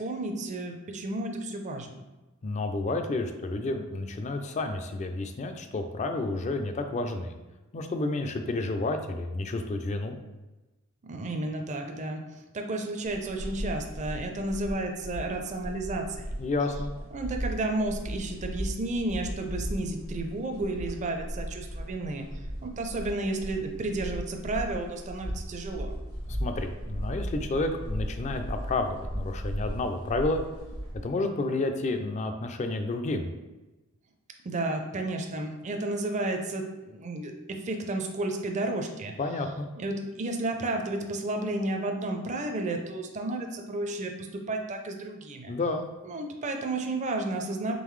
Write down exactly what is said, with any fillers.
Помнить, э, почему это все важно. Но бывает ли, что люди начинают сами себе объяснять, что правила уже не так важны? Ну, чтобы меньше переживать или не чувствовать вину? М, Именно так, да. Такое случается очень часто. Это называется рационализацией. Ясно. Это когда мозг ищет объяснение, чтобы снизить тревогу или избавиться от чувства вины. Вот особенно если придерживаться правил, но становится тяжело. Смотри, ну а если человек начинает оправдывать нарушение одного правила, это может повлиять и на отношение к другим. Да, конечно, это называется м, эффектом скользкой дорожки. Понятно. И вот если оправдывать послабление в одном правиле, то становится проще поступать так и с другими. Да. Ну, вот поэтому очень важно осознавать,